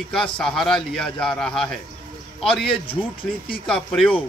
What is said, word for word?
का सहारा लिया जा रहा है और ये झूठ नीति का प्रयोग